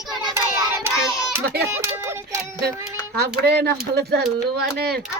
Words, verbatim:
అప్పుడే నాలు తల్లు అనే